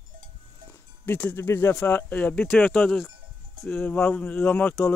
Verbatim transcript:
bir bir defa bir traktör var, ramak dolu